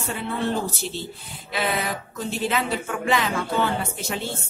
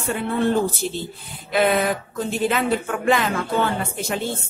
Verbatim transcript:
essere non lucidi, eh, condividendo il problema con specialisti